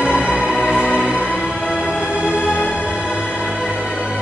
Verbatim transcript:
(no speech)